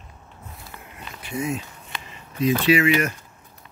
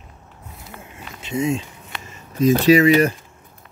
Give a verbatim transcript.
Okay, the interior